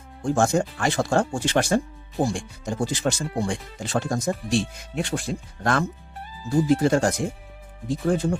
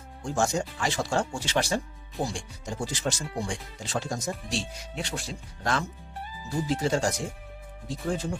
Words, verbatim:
ওই বাসের আয় শতকরা পঁচিশ পার্সেন্ট কমবে। তাহলে পঁচিশ পার্সেন্ট কমবে, তাহলে সঠিক answer D. Next question, Ram দুধ বিক্রেতার কাছে বিক্রয়ের জন্য